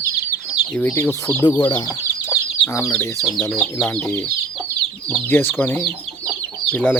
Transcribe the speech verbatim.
వీటికి ఫుడ్ కూడా ఆల్రెడీ సందలు ఇలాంటివి బుక్ చేసుకొని పిల్లల